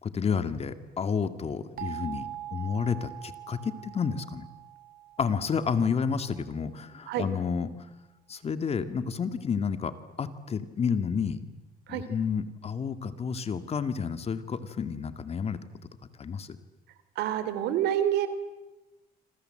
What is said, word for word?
こうやってリアルで会おうという風に思われたきっかけって何ですかね？あ、ま、それはあの言われましたけども、あはい。の、それでなんかそん時に何か会ってみるのに、はい。うーん、会おうかどうしようかみたいなそういうか風になんか悩まれたこととかってあります？ああ、でもオンラインゲー